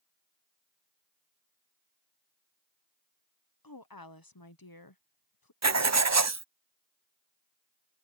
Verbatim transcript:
Oh, Alice, my dear.